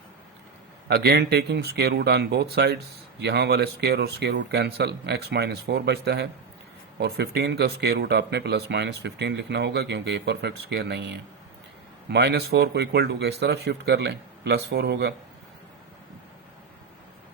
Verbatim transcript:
Again taking square root on both sides, यहाँ वाले square और square root cancel, x minus four बचता है और फिफ्टीन का स्क्वायर रूट आपने प्लस माइनस फिफ्टीन लिखना होगा क्योंकि ये परफेक्ट स्क्वायर नहीं है। माइनस फोर को इक्वल टू के इस तरफ शिफ्ट कर लें, प्लस फोर होगा,